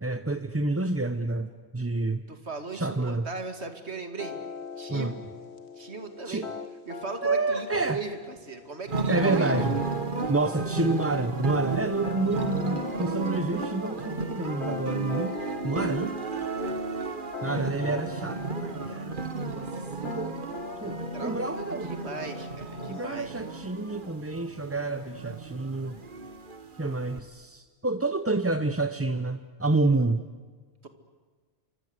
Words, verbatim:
É, crimes dois grandes, né? De... Tu falou insuportável, sabe de que eu lembrei? Chivo. Hum. Chivo também. Chivo. Me fala como é que tu limpa é. o Wave, parceiro. Como é que tu limpa É verdade. O Nossa, Chivo no Aran. No Aran. É, no... No São Luís, Chivo não tem no Aran. No Aran ele era chato. Demais, cara. Demais. Chatinho também. Shogar era bem chatinho. O que mais? Todo tanque era bem chatinho, né? A Momu.